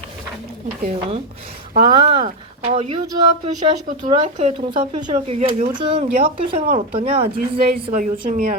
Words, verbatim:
할게요. 아, 어, 유주어 표시하시고 드라이크의 동사 표시를 할게요. 야, 요즘 네 학교 생활 어떠냐? These days가 요즘이야.